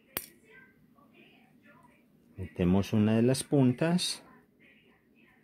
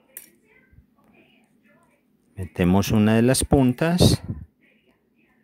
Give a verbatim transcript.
Metemos una de las puntas